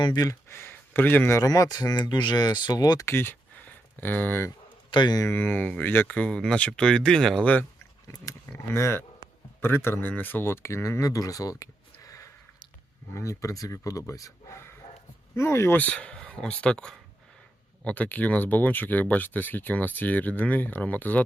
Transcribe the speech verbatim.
Автомобіль. Приємний аромат, не дуже солодкий, та й, ну, як начебто і диня, але не приторний, не солодкий, не, не дуже солодкий. Мені в принципі подобається. Ну і ось, ось так, отакий у нас балончик, як бачите, скільки у нас цієї рідини, ароматизатор.